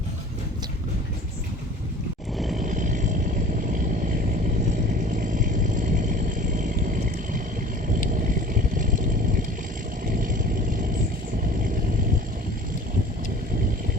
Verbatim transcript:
(no speech)